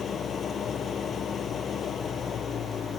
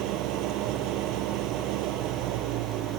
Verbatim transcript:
(no speech)